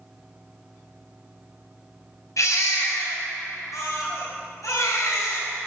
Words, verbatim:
(no speech)